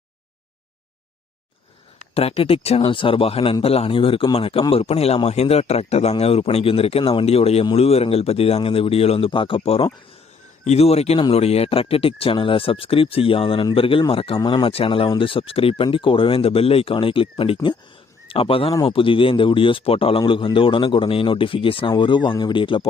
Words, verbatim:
Tractor tech channel சார்பாக நண்பர்கள் அனைவருக்கும் வணக்கம். விற்பனையில் மஹேந்திரா டிராக்டர் தாங்க விற்பனைக்கு வந்திருக்கு. இந்த வண்டியோடைய முழு விவரங்கள் பற்றி தாங்க இந்த வீடியோவில் வந்து பார்க்க போகிறோம். இது வரைக்கும் நம்மளுடைய டிராக்டர் டெக் சேனலை சப்ஸ்கிரைப் செய்யாத நண்பர்கள் மறக்காமல் நம்ம சேனலை வந்து சப்ஸ்கிரைப் பண்ணி கூடவே இந்த பெல் ஐக்கானை கிளிக் பண்ணிக்கங்க. அப்போ தான் நம்ம புதிதே இந்த வீடியோஸ் போட்டாலும் உங்களுக்கு வந்து உடனுக்குடனே நோட்டிஃபிகேஷனாக வரும். வாங்க வீடியோக்கில்